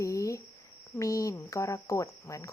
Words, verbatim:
สีมีนกรกฎเหมือน